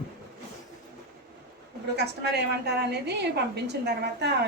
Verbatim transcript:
ఇప్పుడు కస్టమర్ ఏమంటారు అనేది పంపించిన తర్వాత